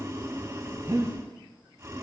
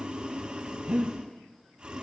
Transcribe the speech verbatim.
(no speech)